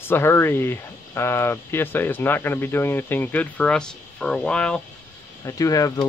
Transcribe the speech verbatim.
What's the hurry? Uh, P S A is not going to be doing anything good for us for a while. I do have the